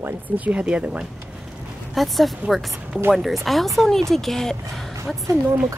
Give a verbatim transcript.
one since you had the other one. That stuff works wonders. I also need to get, what's the normal